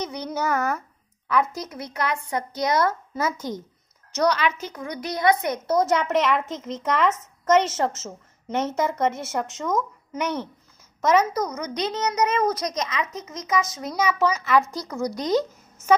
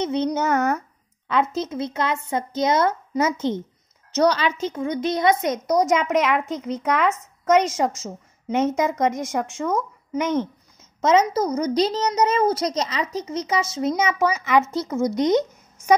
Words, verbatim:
વિના આર્થિક વિકાસ શક્ય નથી। જો આર્થિક વૃદ્ધિ હશે તો જ આપણે આર્થિક વિકાસ કરી શકશું, નહીંતર કરી શકશું નહીં। પરંતુ વૃદ્ધિની અંદર એવું છે કે આર્થિક વિકાસ વિના પણ આર્થિક વૃદ્ધિ